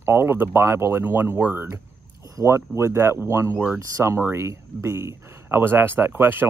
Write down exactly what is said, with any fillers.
all of the Bible in one word, what would that one word summary be? I was asked that question